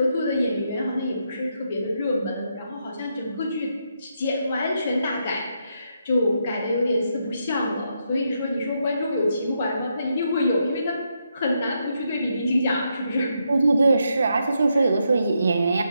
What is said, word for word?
合作的演员好像也不是特别的热门，然后好像整个剧剪完全大改，就改的有点四不像了。所以说你说观众有情怀吗？他一定会有，因为他很难不去对比林青霞，是不是？对对对，是，而且就是说有的时候演演员呀